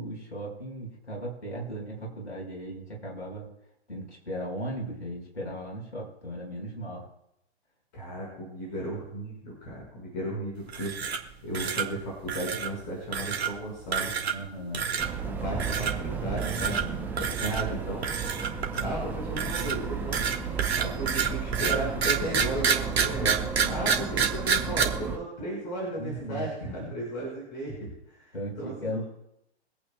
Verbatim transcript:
O shopping ficava perto da minha faculdade, aí a gente acabava tendo que esperar ônibus, aí a gente esperava lá no shopping, então era menos mal. Cara, comigo era horrível, cara. Comigo era horrível, porque eu fazia faculdade numa cidade chamada São Gonçalo. Uhum. Um bairro da faculdade, né? Então, ah, vou fazer uma coisa, eu vou ter que esperar até dez horas da manhã. Ah, vou ter que esperar, eu tô três horas da minha cidade, cara, três horas e meia. Então, então assim,